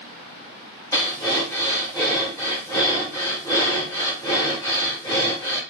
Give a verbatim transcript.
(no speech)